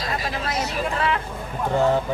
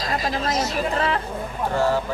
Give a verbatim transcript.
Apa namanya? Putra. Putra apa?